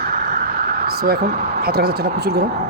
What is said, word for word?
So এখন হাত রাখা যাচ্ছে না, প্রচুর গরম।